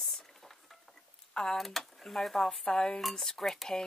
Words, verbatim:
um, mobile phones, gripping.